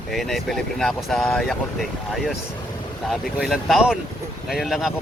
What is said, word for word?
Eh, naipilibre na ako sa Yakult eh. Ayos. Sabi ko ilang taon. Ngayon lang ako